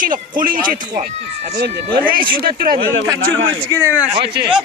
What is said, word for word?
Qo'lingni chetga qo'y. Bo'ldi, bo'ldi, shunda turadi. Qachon bo'lsa kerak emas.